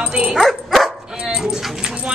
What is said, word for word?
and we want